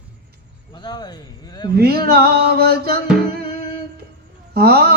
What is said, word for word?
વીણા વચન આ